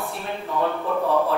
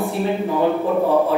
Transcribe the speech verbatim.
cement novel or